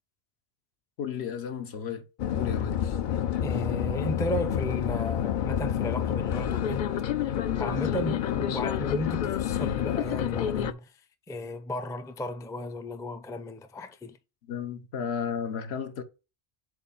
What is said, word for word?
قول لي أذان صغير، قول يا ريس. إيه انت إيه رايك في ال- مثلا في العلاقه بين الولد والبنت عامه، وممكن تفصل لي بقى يعني بعدين إيه بره الاطار الجواز ولا جوه كلام من ده، فاحكي لي. ده أنت دخلت